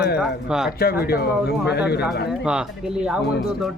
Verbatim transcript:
ಕಚ್ಚಾ ವಿಡಿಯೋ ಇಲ್ಲಿ ಯಾವ ಒಂದು ದೊಡ್ಡ